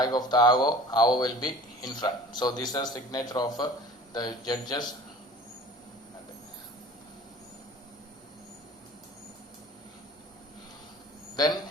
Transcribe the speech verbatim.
flag of the A O, A O will be in front. So this is signature of uh, the judges. Then